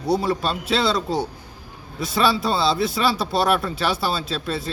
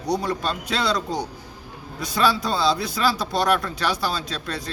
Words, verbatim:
భూములు పంచే వరకు విశ్రాంత అవిశ్రాంత పోరాటం చేస్తామని చెప్పేసి